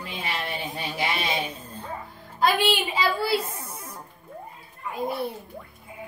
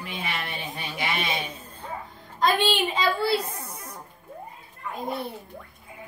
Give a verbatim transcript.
We have anything, guys? I mean, at least. I mean.